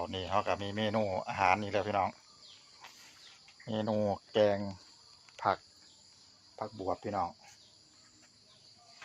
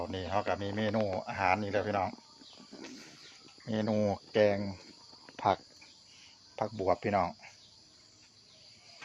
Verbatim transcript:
นี่เขากับมีเมนูอาหารนี่เลยพี่น้องเมนูแกงผักผักบวบพี่น้อง